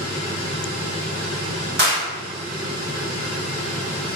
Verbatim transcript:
(no speech)